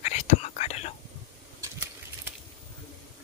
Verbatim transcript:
Ada itu maka dulu.